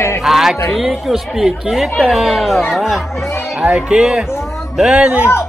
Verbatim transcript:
Aqui que os piquitos estão. Aqui, Dani.